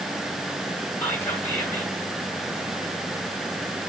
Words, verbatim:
I come here.